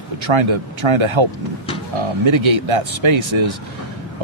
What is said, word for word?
trying to trying to help uh, mitigate that space is